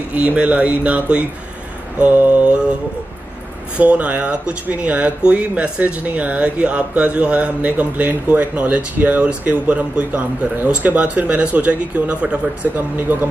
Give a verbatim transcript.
Email आई, ना कोई phone आया, कुछ भी नहीं आया, कोई मैसेज नहीं आया कि आपका जो है हमने कंप्लेंट को एक्नॉलेज किया है और इसके ऊपर हम कोई काम कर रहे हैं। उसके बाद फिर मैंने सोचा कि क्यों ना फटाफट से कंपनी को